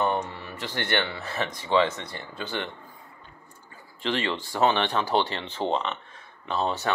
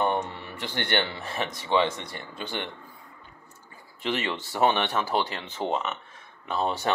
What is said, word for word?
嗯，就是一件很奇怪的事情，就是就是有时候呢，像透天厝啊，然后像